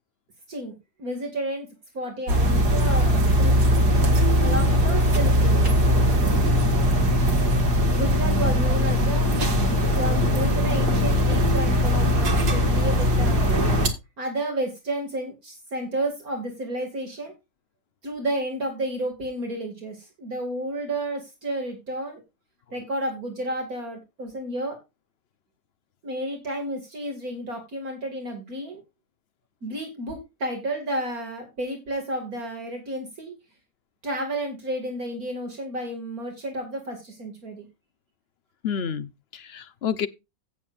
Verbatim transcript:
Sting visited in six forty A M along the Silk Road. Gujarat was known as the was both an ancient Greek and connectivity with the other Western cen- centers of the civilization through the end of the European Middle Ages. The oldest uh, return record of Gujarat uh, thousand year maritime history is being documented in a green Greek book titled The Periplus of the Eretan Sea, Travel and Trade in the Indian Ocean by a merchant of the first century. Hmm. Okay.